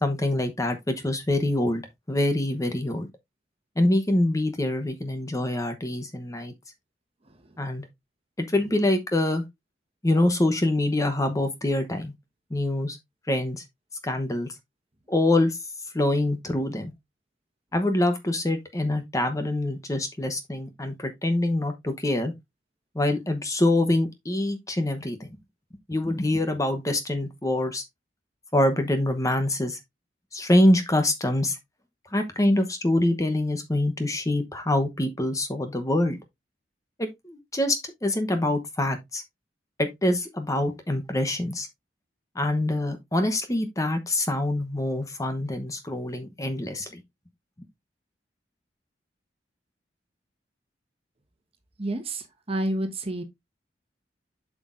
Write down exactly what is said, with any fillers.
something like that, which was very old, very, very old. And we can be there, we can enjoy our days and nights. And it will be like a, you know, social media hub of their time. News, trends, scandals, all flowing through them. I would love to sit in a tavern just listening and pretending not to care while absorbing each and everything. You would hear about distant wars, forbidden romances, strange customs. That kind of storytelling is going to shape how people saw the world. It just isn't about facts, it is about impressions. And uh, honestly, that sound more fun than scrolling endlessly. Yes, I would say